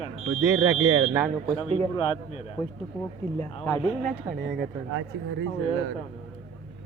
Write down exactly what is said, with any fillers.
ಉದಯ clear ನಾನು ಫಸ್ಟಿಗೆ first ಹೋಗ್ತಿಲ್ಲ ಕಡಿಮೆ ಮ್ಯಾಚ್ ಕಣೆ ಹೇಗತ್ತ ಆಚೆ